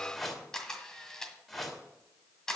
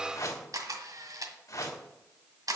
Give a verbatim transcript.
(no speech)